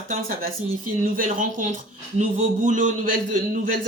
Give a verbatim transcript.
certains, ça va signifier une nouvelle rencontre, nouveau boulot, nouvelles, nouvelles